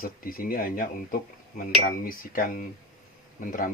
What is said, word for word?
Di sini hanya untuk mentransmisikan mentransmisikan